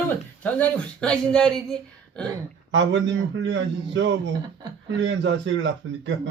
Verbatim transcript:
전사님 훌륭하신 자리지. 응. 아버님이 훌륭하시죠. 뭐 훌륭한 자식을 낳았으니까.